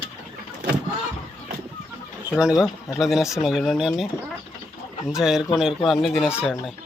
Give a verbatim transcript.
చూడండి ఎట్లా తినేస్తున్నా చూడండి, అన్నీ మంచిగా ఏరుకొని ఏరుకొని అన్నీ తినేస్తాయండి.